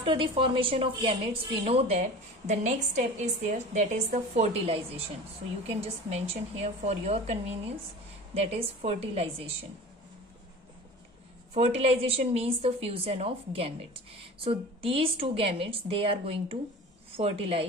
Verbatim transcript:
After the formation of gametes, we know that the next step is there, that is the fertilization. So you can just mention here for your convenience, that is fertilization. Fertilization means the fusion of gametes. So these two gametes, they are going to fertilize.